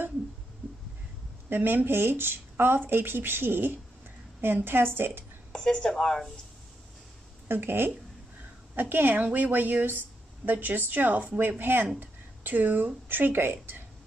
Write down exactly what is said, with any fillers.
the main page of app and test it. System armed. Okay. Again, we will use the gesture of wave hand to trigger it.